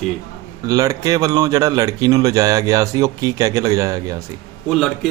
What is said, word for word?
ਲੜਕੇ ਵੱਲੋਂ ਜਿਹੜਾ ਲੜਕੀ ਨੂੰ ਲਿਜਾਇਆ ਗਿਆ ਸੀ ਉਹ ਕੀ ਕਹਿ ਕੇ ਲਿਜਾਇਆ ਗਿਆ ਸੀ? ਉਹ ਲੜਕੇ